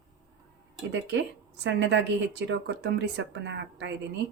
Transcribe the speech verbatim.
ಇದಕ್ಕೆ ಸಣ್ಣದಾಗಿ ಹೆಚ್ಚಿರೋ ಕೊತ್ತಂಬರಿ ಸೊಪ್ಪನ್ನು ಹಾಕ್ತಾ ಇದ್ದೀನಿ.